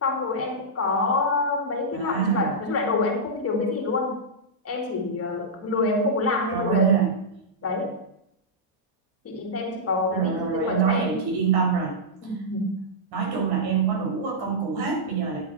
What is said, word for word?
Xong rồi em có mấy cái loại chụp ảnh, nói chung là đồ em không thiếu cái gì luôn. Em chỉ ờ, đồ em không muốn làm thôi Ok. được. Đấy, chị xem chị có cái Rồi, gì chị rồi, tư rồi vấn em cho nói vậy em. chị yên tâm rồi. Nói chung là em có đủ công cụ hết. Bây giờ